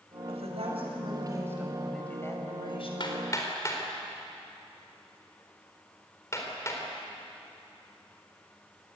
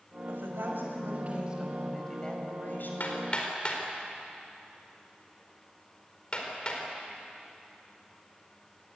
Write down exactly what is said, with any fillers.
The bicycle gains upon it in admiration.